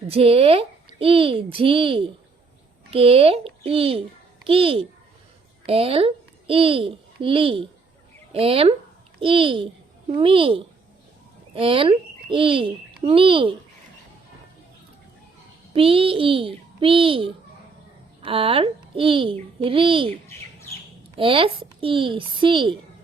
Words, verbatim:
झे ई झी, के ई की, एल ई ली, एम ई मी, एन ई नी, P E P, R E री, एस ई सी,